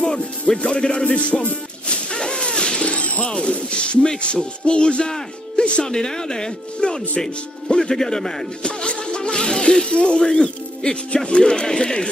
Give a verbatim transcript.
Come on, we've got to get out of this swamp. Holy schmixels, what was that? There's something out there. Nonsense. Pull it together, man. Keep moving. It's just your imagination.